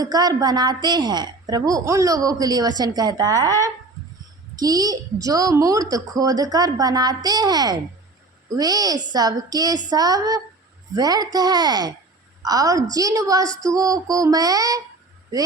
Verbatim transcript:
कर बनाते हैं। प्रभु उन लोगों के लिए वचन कहता है कि जो मूर्त खोद कर बनाते हैं वे सबके सब व्यर्थ हैं, और जिन वस्तुओं को मैं